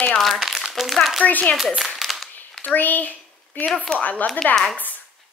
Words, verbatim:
they are. But we've got three chances. Three beautiful, I love the bags.